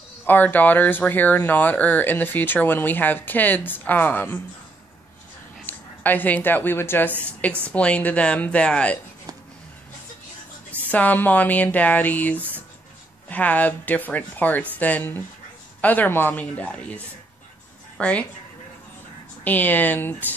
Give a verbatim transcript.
our daughters were here or not, or in the future when we have kids, um, I think that we would just explain to them that some mommy and daddies have different parts than other mommy and daddies, right? And